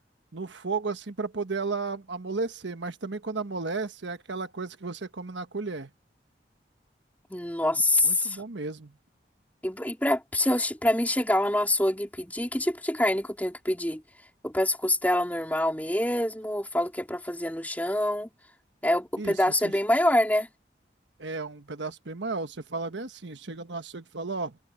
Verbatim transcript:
no fogo assim para poder ela amolecer. Mas também quando amolece é aquela coisa que você come na colher. Muito Nossa. bom mesmo. E, e pra, se eu, pra mim chegar lá no açougue e pedir, que tipo de carne que eu tenho que pedir? Eu peço costela normal mesmo, eu falo que é pra fazer no chão. É, o, o Isso, pedaço é você bem maior, né? é um pedaço bem maior. Você fala bem assim, chega no açougue e fala, ó.